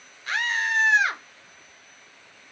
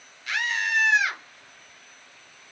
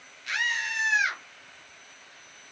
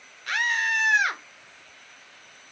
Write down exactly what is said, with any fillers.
(no speech)